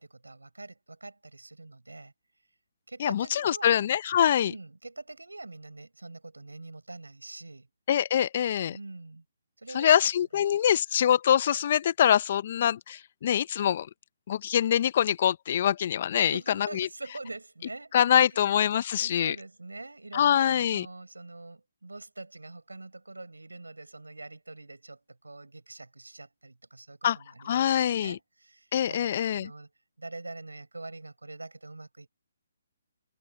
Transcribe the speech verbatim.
ってことは分かる分かったりするので、結いや、もちろん果的にそれはね、はい。うん、結果的にはみんなね、そんなこと根に持たないし、ええええええ。うん、それそれはが真剣にね、仕事を進めてたらそんな、ね、いつもご機嫌でニコニコっていうわけにはね、いかないそうですいね。かないと思いますし。そうですね。いろんなはい。あの、そのボスたちが他のところにいるので、そのやり取りでちょっとこうギクシャクしちゃったりとかそういうこあ、ともありますしね。はい。ええええええ。ああの、誰々の役割がこれだけどうまくい